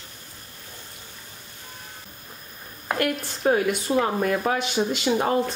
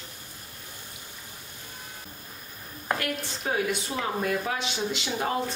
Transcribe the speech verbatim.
Et böyle sulanmaya başladı. Şimdi altı